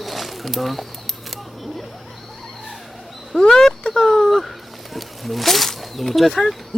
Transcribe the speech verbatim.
Kado. 너무 너무 짧.